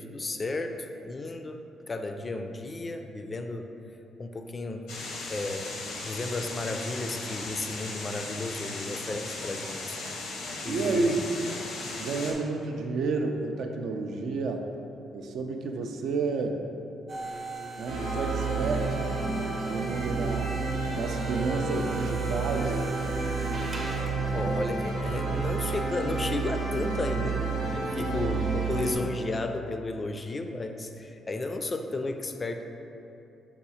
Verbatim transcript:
tudo certo, indo, cada dia um dia, vivendo um pouquinho, é, vivendo as maravilhas que esse mundo maravilhoso ele oferece para a gente. E aí, ganhando muito dinheiro com tecnologia, eu soube que você é um dos expertos das finanças digitais. Olha, não chega, não chega a tanto ainda. Fico lisonjeado pelo elogio, mas ainda não sou tão expert